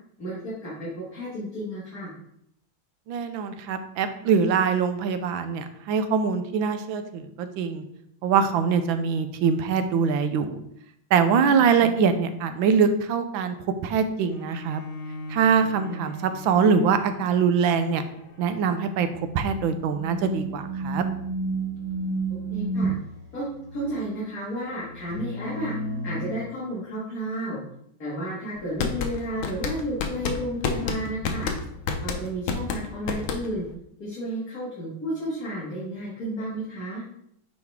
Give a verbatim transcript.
เมื่อเทียบกับไปพบแพทย์จริงๆอะค่ะ แน่นอนครับแอปหรือ ไลน์ โรงพยาบาลเนี่ยให้ข้อมูลที่น่าเชื่อถือก็จริงเพราะว่าเขาเนี่ยจะมีทีมแพทย์ดูแลอยู่แต่ว่ารายละเอียดเนี่ยอาจไม่ลึกเท่าการพบแพทย์จริงนะครับถ้าคำถามซับซ้อนหรือว่าอาการรุนแรงเนี่ยแนะนำให้ไปพบแพทย์โดยตรงน่าจะดีกว่าครับ โอเคค่ะก็เข้าใจนะคะว่าถามในแอปอะอาจจะได้ข้อมูลคร่าวๆแต่ว่าถ้าเกิดไม่มีเวลาหรือว่าอยู่ไกลโรงพยาบาลนะคะพอจะมีช่องทางออนไลน์อื่นที่ช่วยให้เข้าถึงผู้เชี่ยวชาญได้ง่ายขึ้นบ้างไหมคะ